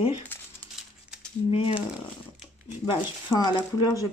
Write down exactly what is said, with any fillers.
Mais euh, bah, enfin, la couleur, je